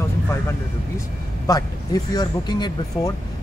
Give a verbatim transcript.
thousand five hundred rupees. But if you are booking it before,